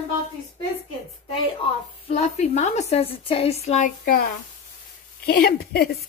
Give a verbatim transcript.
About these biscuits, they are fluffy. Mama says it tastes like uh, canned biscuits.